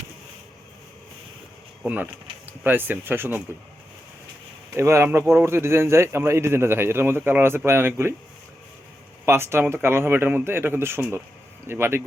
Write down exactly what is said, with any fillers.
ওড়নাটা price same ছয়শো নব্বই। এবার আমরা পরবর্তী ডিজাইন যাই, আমরা এই ডিজাইনটা দেখাই। এটার মধ্যে কালার আছে প্রায় অনেকগুলি, পাঁচটার মতো কালার হবে এটার মধ্যে। এটা কিন্তু সুন্দর, এই বাটিক